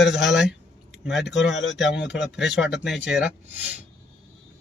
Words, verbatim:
झालाय, नाईट करून आलो त्यामुळे थोडा फ्रेश वाटत नाही चेहरा.